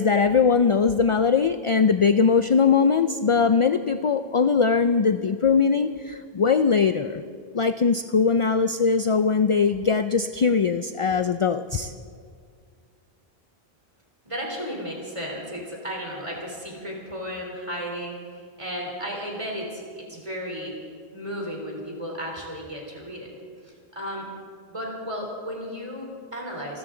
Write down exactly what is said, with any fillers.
that everyone knows the melody and the big emotional moments, but many people only learn the deeper meaning way later, like in school analysis or when they get just curious as adults. That actually makes sense. It's, I don't know, like a secret poem hiding, and I, I bet it's it's very moving when people actually get to read it. Um, but well, when you analyze